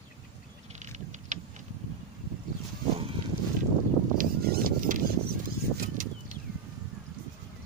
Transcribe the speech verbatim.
(no speech)